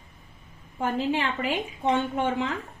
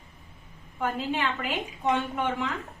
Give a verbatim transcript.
પનીરને આપણે કોર્નફ્લોરમાં